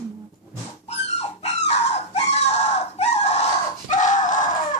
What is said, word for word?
(no speech)